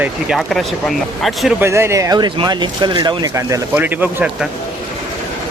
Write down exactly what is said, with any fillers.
ठीक आहे, अकराशे पन्नास आठशे रुपये जायला ॲव्हरेज माल आहे. कलर डाऊन आहे कांद्याला, क्वालिटी बघू शकता.